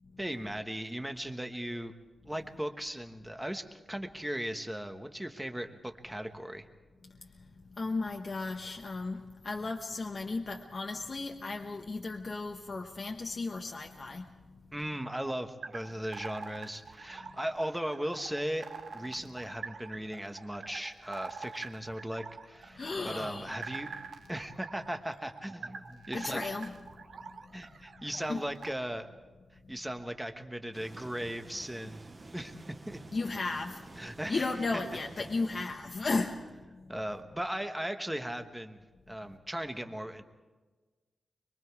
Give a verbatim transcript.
Hey, Maddie, you mentioned that you like books, and I was kind of curious, uh, what's your favorite book category? Oh my gosh, um, I love so many, but honestly, I will either go for fantasy or sci-fi. Mm, I love both of those genres. I, although I will say, recently I haven't been reading as much uh, fiction as I would like. But um, have you? It's like Betrayal. you sound like uh, you sound like I committed a grave sin. You have. You don't know it yet, but you have. Uh, but I, I actually have been um, trying to get more